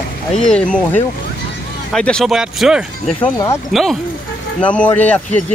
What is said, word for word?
Aí ele morreu. Aí deixou o boiado pro senhor? Deixou nada. Não? Namorei a filha dele.